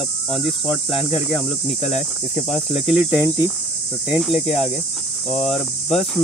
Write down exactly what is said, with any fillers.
On the spot plan करके हम लोग निकल आए। इसके पास लकीली टेंट थी तो टेंट लेके आ गए और बस